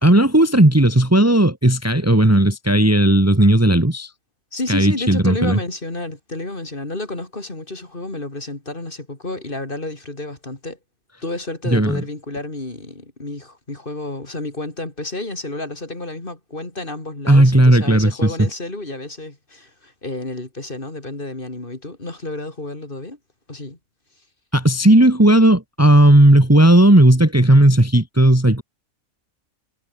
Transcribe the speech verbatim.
Hablando de juegos tranquilos, ¿has jugado Sky? O bueno, el Sky, el, Los Niños de la Luz. Sí, sí, Sky sí, de hecho te Children lo of the iba a Light. mencionar, te lo iba a mencionar. No lo conozco hace mucho ese juego, me lo presentaron hace poco y la verdad lo disfruté bastante. Tuve suerte de Yo, poder vincular mi, mi, ju- mi juego, o sea, mi cuenta en P C y en celular. O sea, tengo la misma cuenta en ambos ah, lados, claro, entonces a claro, veces sí, juego en sí. el celu y a veces eh, en el P C, ¿no? Depende de mi ánimo. ¿Y tú? ¿No has logrado jugarlo todavía? ¿O sí? Ah, sí lo he jugado, am, lo he jugado, me gusta que deja mensajitos, hay